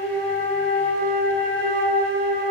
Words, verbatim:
(no speech)